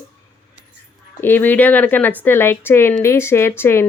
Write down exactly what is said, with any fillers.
ఈ వీడియో కనుక నచ్చితే లైక్ చేయండి, షేర్ చేయండి.